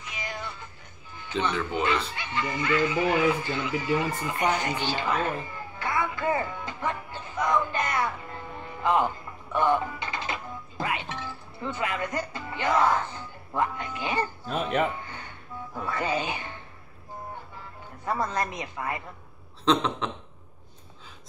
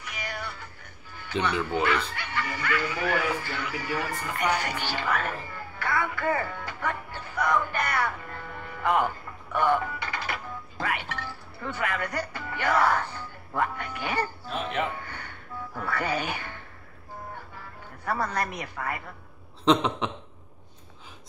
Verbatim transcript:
Them their boys. Them their boys gonna be doing some fighting in that boy. Conker, put the phone down. Oh, uh, right. Whose round is it? Yours. What, again? Oh, yeah. Okay. Can someone lend me a fiver?